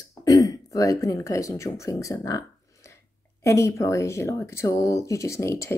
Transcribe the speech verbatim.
for opening and closing jump rings and that. Any pliers you like at all, you just need two